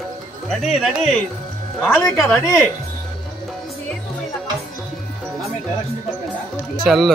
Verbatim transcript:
ready ready మాలిక ready చల్